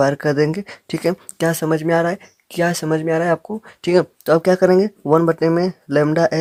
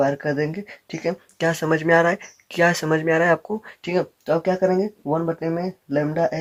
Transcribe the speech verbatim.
बार कर देंगे। ठीक है, क्या समझ में आ रहा है? क्या समझ में आ रहा है आपको? ठीक है, तो अब क्या करेंगे, वन बटे में लेमडा